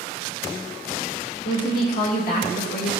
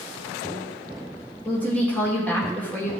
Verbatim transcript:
Wait, did he call you back before you